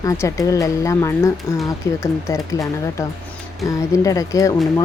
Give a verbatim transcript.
ആ ചട്ടികളിലെല്ലാം മണ്ണ് ആക്കി വെക്കുന്ന തിരക്കിലാണ് കേട്ടോ. ഇതിൻ്റെ ഇടയ്ക്ക് ഉണ്ണിമോൾ